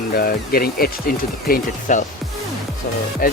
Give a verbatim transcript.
and uh, getting etched into the paint itself. So as